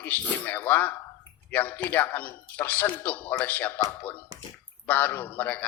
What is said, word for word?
istimewa yang tidak akan tersentuh oleh siapapun, baru mereka